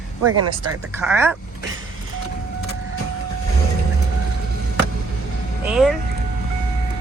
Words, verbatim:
We're gonna start the car up. And